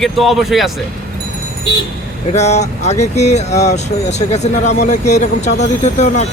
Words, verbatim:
তো অবশ্যই আছে। এটা আগে কি শেখ হাসিনার আমলে কি এরকম চাঁদা দিতে হতো না?